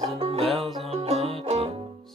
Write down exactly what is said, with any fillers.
and bells on my toes.